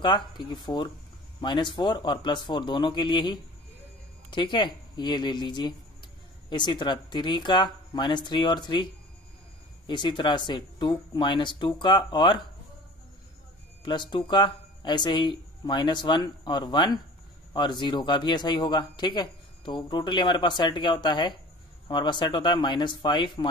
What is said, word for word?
का, क्योंकि four minus four और प्लस फोर दोनों के लिए ही, ठीक है, ये ले लीजिए। इसी तरह थ्री का, माइनस थ्री और थ्री, इसी तरह से टू माइनस टू का और प्लस टू का, ऐसे ही माइनस वन और वन और जीरो का भी ऐसा ही होगा, ठीक है। तो टोटली हमारे पास सेट क्या होता है, हमारे पास सेट होता है माइनस फाइव